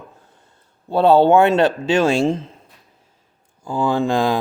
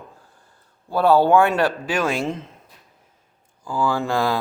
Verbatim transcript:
what I'll wind up doing on uh,